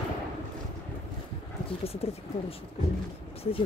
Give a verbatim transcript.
Посмотрите, какая решетка. Посмотрите.